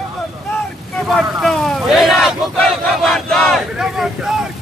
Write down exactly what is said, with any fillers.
खबरदार खबरदार